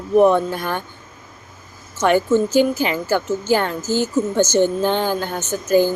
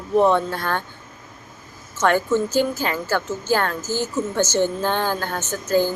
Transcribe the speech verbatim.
วอนนะคะขอให้คุณเข้มแข็งกับทุกอย่างที่คุณเผชิญหน้านะคะสเตรน